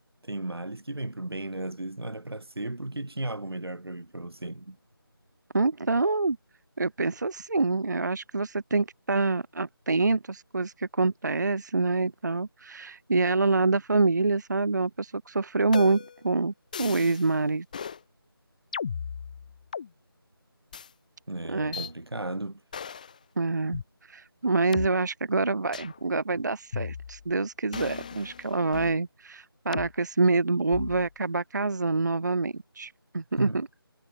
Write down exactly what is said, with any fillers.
Tem males que vêm pro bem, né? Às vezes não era pra ser porque tinha algo melhor pra vir pra você. Então, eu penso assim, eu acho que você tem que estar atento às coisas que acontecem, né, e tal. E ela lá da família, sabe, é uma pessoa que sofreu muito com o ex-marido. É É, complicado. é. Mas eu acho que agora vai, agora vai dar certo, se Deus quiser. Acho que ela vai parar com esse medo bobo, vai acabar casando novamente.